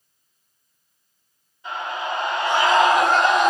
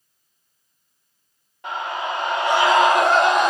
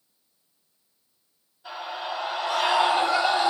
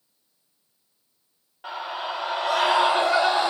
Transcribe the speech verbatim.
(no speech)